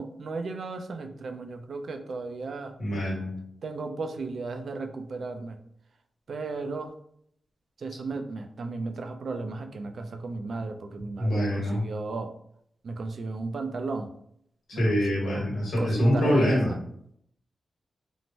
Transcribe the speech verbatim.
No he llegado a esos extremos, yo creo que todavía Vale. tengo posibilidades de recuperarme, pero eso me, me- también me trajo problemas aquí en la casa con mi madre, porque mi madre me Bueno, consiguió, me consiguió un pantalón, me sí, consiguió bueno, eso, eso es un cositas de problema. esas.